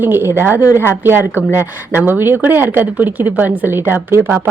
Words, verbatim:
இல்லைங்க ஏதாவது ஒரு ஹாப்பியாக இருக்கும்ல, நம்ம வீடியோ கூட யாருக்காவது பிடிக்குதுப்பான்னு சொல்லிட்டு அப்படியே பாப்பா